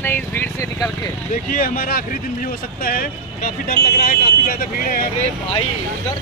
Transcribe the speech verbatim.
नहीं इस भीड़ से निकल के। देखिए हमारा आखिरी दिन भी हो सकता है, काफी डर लग रहा है, काफी ज्यादा भीड़ है। अरे भाई उधर